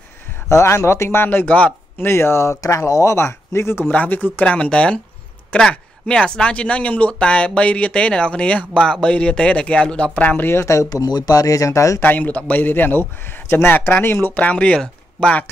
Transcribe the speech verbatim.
anh đó tính ban nơi gọt này cra ló bà ní cứ cùng ra với cứ cra mình tên cra mẹ đang chỉ năng nhâm lụa tại bay ria tế này đó cái này bà bay ria tế để kia lụa đọc pram ria từ mùi per ria chẳng tới tay nhâm lụa tập bay ria tế này đúng chẳng nè cra ní nhâm lụa pram ria bà